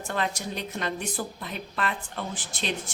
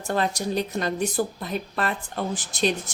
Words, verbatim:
वाचन लेखन अगदी सोपं आहे. पाच अंश छेद